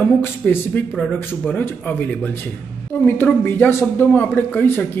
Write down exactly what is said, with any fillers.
અમુક specific products ઉપર જ અવેલેબલ છે। તો મિત્રો બીજા શબ્દોમાં આપણે કહી શકીએ